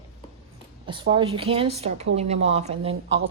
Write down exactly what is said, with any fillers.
as far as you can, start pulling them off, and then I'll